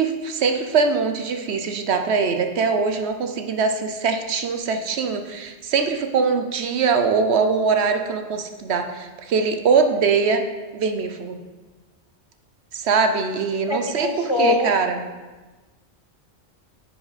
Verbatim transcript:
sempre foi muito difícil de dar para ele. Até hoje eu não consegui dar assim certinho, certinho. Sempre ficou um dia ou algum horário que eu não consegui dar, porque ele odeia vermífugo, sabe? E não sei por quê, cara.